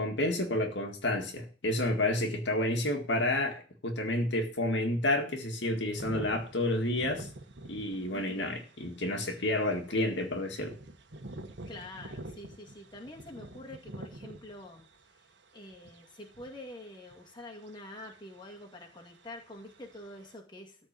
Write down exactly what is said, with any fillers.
recompense por la constancia. Eso me parece que está buenísimo para justamente fomentar que se siga utilizando la app todos los días y bueno, y, no, y que no se pierda el cliente, por decirlo. Claro, sí, sí, sí. También se me ocurre que, por ejemplo, eh, se puede usar alguna A P I o algo para conectar con, viste, todo eso que es